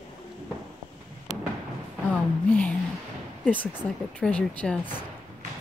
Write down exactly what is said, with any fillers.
Oh man, this looks like a treasure chest.